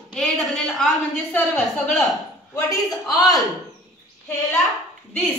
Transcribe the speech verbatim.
A double L all म्हणजे सर्व सगळं. What is all? हेला दिस.